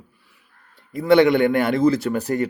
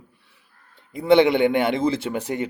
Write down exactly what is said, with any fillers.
ഇന്നലകളിൽ എന്നെ അനുകൂലിച്ച് മെസ്സേജ്